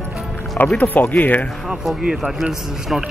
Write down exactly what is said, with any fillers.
अभी तो फॉगी है। हाँ फॉगी है, ताजमहल इज नॉट